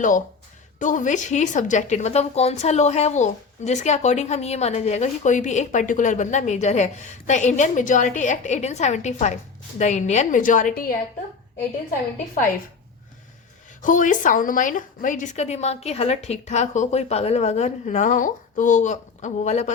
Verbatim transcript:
Law to which he subjected, मतलब कौन सा लॉ है वो जिसके अकॉर्डिंग हम ये माना जाएगा कि कोई भी एक पर्टिकुलर बंदा मेजर है। The Indian majority act eighteen seventy five, the Indian majority act eighteen seventy five. Who is sound mind, भाई जिसका दिमाग की हालत ठीक ठाक हो, कोई पागल वागल ना हो, तो वो वो वाला